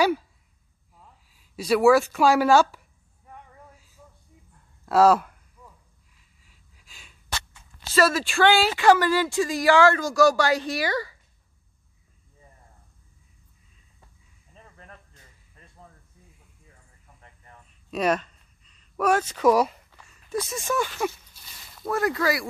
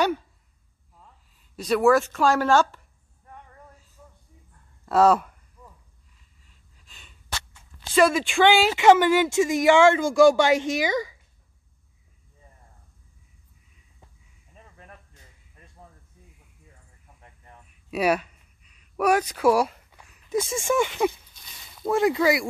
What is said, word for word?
Is it worth climbing up? Not really, it's so steep. Oh. So the train coming into the yard will go by here? Yeah. I've never been up here. I just wanted to see what's here. I'm going to come back down. Yeah. Well, that's cool. This is so... What a great...